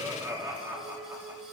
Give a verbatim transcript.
(no speech)